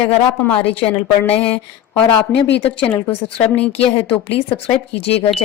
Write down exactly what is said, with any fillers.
अगर आप हमारे चैनल पर नए हैं और आपने अभी तक चैनल को सब्सक्राइब नहीं किया है तो प्लीज़ सब्सक्राइब कीजिएगा।